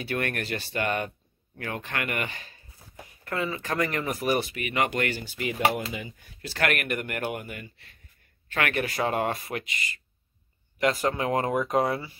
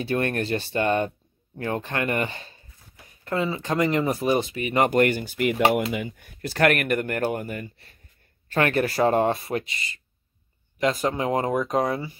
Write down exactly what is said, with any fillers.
doing is just, uh, you know, kind of coming coming in with a little speed, not blazing speed though, and then just cutting into the middle and then trying to get a shot off, which that's something I want to work on.